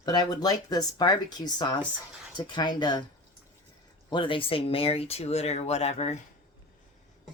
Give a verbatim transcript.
But I would like this barbecue sauce to kind of, what do they say, marry to it or whatever.